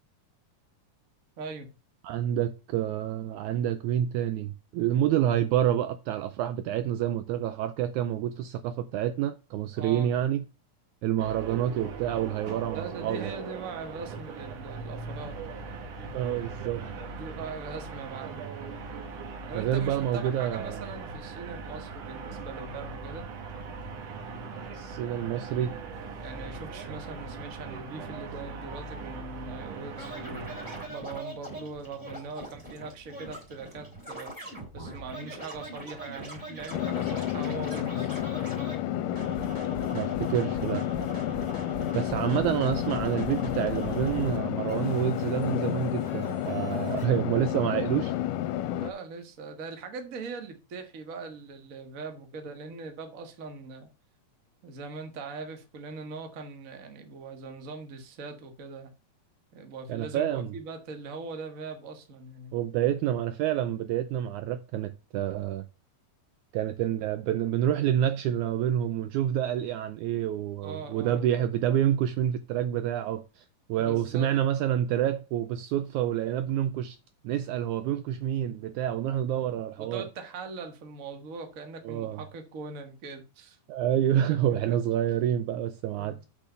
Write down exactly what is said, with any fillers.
ايوه. عندك آه، عندك مين تاني؟ المود الهايبره بقى بتاع الافراح بتاعتنا، زي ما قلت لك الحوار كده كان موجود في الثقافه بتاعتنا كمصريين اه. يعني. المهرجانات وبتاع والهايبره مع لا ده دي هي اصحابك. دي بقى الرسم لل- للافراح. اه بالظبط. دي بقى الرسم يا معلم. طب انت غير مش بقى متابع حاجه موجوده مثلا في السوق المصري بالنسبه للراب وكده؟ السينما المصري. يعني ما شفتش مثلا، ما سمعتش عن البيف اللي ده دلوقتي بين ويجز ومروان بابلو، رغم ان هو كان في نكش كده في تراكات آه، بس ما عملوش حاجه صريحه، يعني ممكن اللي عمل حاجه صريحه هو ويجز. ما افتكرش لا. بس عامة أنا أسمع عن البيت بتاع اللي ما بين مروان وويجز ده من زمان جدا. ف- هما لسه ما عقلوش. لا لسه، ده الحاجات دي هي اللي بتحيي بقى ال- ال- الراب وكده، لان الراب اصلا زي ما انت عارف كلنا ان هو كان يعني بيبقى زي نظام دسات وكده، يبقى في أنا لازم يبقى في فاهم. باتل، اللي هو ده الراب اصلا يعني. وبدايتنا مع أنا فعلا بدايتنا مع الراب كانت كانت إن بن- بنروح للنكش اللي ما بينهم ونشوف ده قال إيه عن إيه و... اه وده اه بيحب ده بينكش مين في التراك بتاعه. و... وسمعنا بالظبط. مثلا تراك وبالصدفة ولقيناه بننكش، نسأل هو بينكش مين بتاع ونروح ندور على وتقعد الحوار. تحلل في الموضوع كأنك اه. المحقق كونان كده. ايوه واحنا صغيرين بقى بس ما عادش.